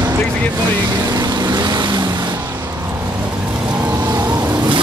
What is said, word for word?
Things are getting muddy again.